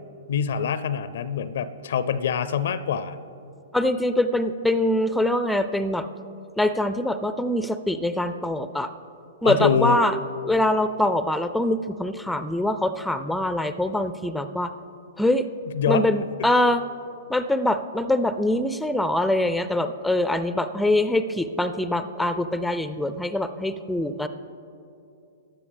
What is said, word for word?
มีสาระขนาดนั้นเหมือนแบบชาวปัญญาซะมากกว่าเอาจริงๆเป็นเป็นเป็นเขาเรียกว่าไงเป็นแบบรายการที่แบบว่าต้องมีสติในการตอบอะเหมือนแบบว่าเวลาเราตอบอะเราต้องนึกถึงคำถามดีว่าเขาถามว่าอะไรเพราะบางทีแบบว่าเฮ้ยมันเป็นเออมันเป็นแบบมันเป็นแบบนี้ไม่ใช่หรออะไรอย่างเงี้ยแต่แบบเอออันนี้แบบให้ให้ผิดบางทีแบบอาคุณปัญญาหยวนๆให้ก็แบบให้ถูกอะ